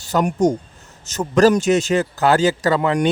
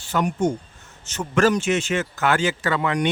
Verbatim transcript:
sump శుభ్రం చేసే కార్యక్రమాన్ని